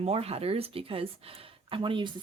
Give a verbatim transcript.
more headers because I want to use the